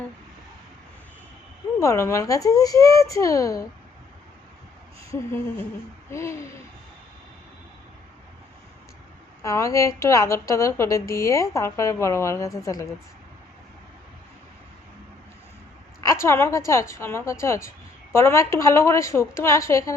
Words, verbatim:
বড় মার কাছে বসে আছো? আমাকে একটু আদর টাদর করে দিয়ে তারপরে বড় মার কাছে চলে গেছে। আছো আমার কাছে, আছো আমার কাছে আছো। বড় মা একটু ভালো করে শুক, তুমি আসো এখানে।